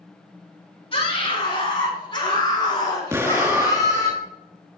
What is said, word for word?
(no speech)